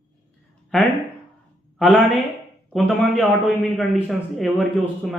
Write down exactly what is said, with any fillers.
and అలానే కొంతమంది auto immune conditions ఎవరికి వస్తున్నాయి